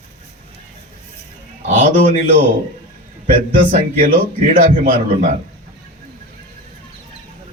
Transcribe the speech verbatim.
ఆదోనిలో పెద్ద సంఖ్యలో క్రీడాభిమానులు ఉన్నారు.